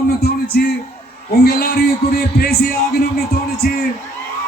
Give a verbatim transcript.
தோணுச்சு, உங்க எல்லாரையும் கூட பேசி ஆகணும்னு தோணுச்சு.